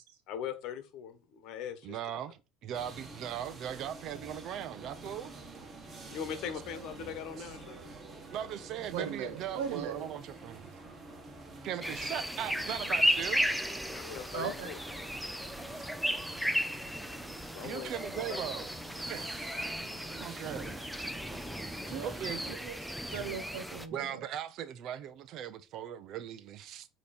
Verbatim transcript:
I wear thirty-four. My ass. No, you gotta be no. I got pants be on the ground. Got clothes? You want me to take my pants off that I got on now? No, I'm just saying. Wait maybe no. Well, hold on, Chipper. Can't say shut up. It's not about you. Okay. You couldn't go low. Okay. Okay. Well, the outfit is right here on the table. It's folded up real neatly.